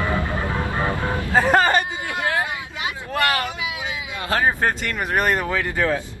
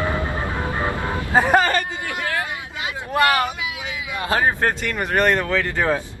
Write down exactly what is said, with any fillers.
Wow. one hundred fifteen was really the way to do it.